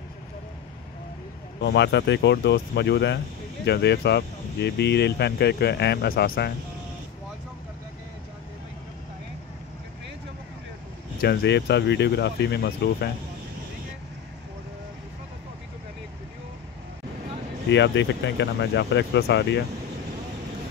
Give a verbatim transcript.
तो हमारे साथ एक और दोस्त मौजूद हैं, जंजेब साहब। ये भी रेल फैन का एक अहम असासा है। जंजेब साहब वीडियोग्राफी में मसरूफ़ हैं। ये आप देख सकते हैं, क्या नाम है, जाफर एक्सप्रेस आ रही है।